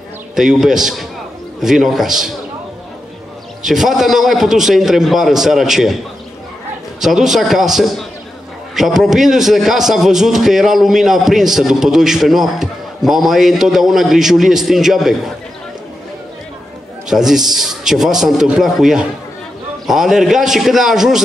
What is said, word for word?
te iubesc, vin acasă. Și fata n-a mai putut să intre în bar în seara aceea. S-a dus acasă și apropiindu-se de casă a văzut că era lumina aprinsă după douăsprezece noapte. Mama ei întotdeauna grijulie stingea becul. Și a zis, ceva s-a întâmplat cu ea. A alergat și când a ajuns